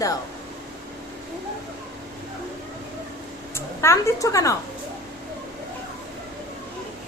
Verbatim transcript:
দাও। টান দিচ্ছ কেন?